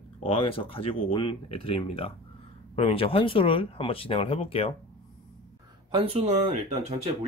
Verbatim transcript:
어항에서 가지고 온 애들입니다. 그럼 이제 환수를 한번 진행을 해 볼게요. 환수는 일단 전체